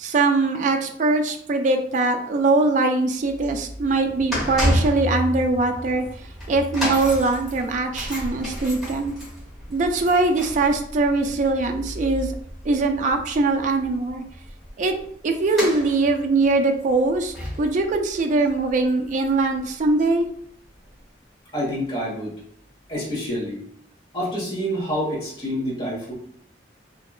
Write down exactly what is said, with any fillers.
Some experts predict that low-lying cities might be partially underwater if no long-term action is taken. That's why disaster resilience is isn't optional anymore. It if you live near the coast, would you consider moving inland someday? I think I would, especially after seeing how extreme the typhoon